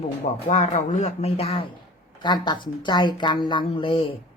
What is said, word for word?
บ่งบอกว่าเราเลือกไม่ได้การตัดสินใจการลังเล